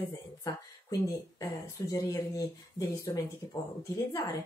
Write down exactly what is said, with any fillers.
presenza, quindi eh, suggerirgli degli strumenti che può utilizzare,